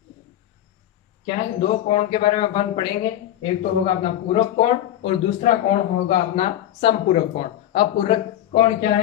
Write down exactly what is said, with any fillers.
क्या है, दो कोण के बारे में अपन पढ़ेंगे। एक तो होगा अपना पूरक कोण और दूसरा कोण होगा अपना समपूरक कोण। अब पूरक कोण क्या है?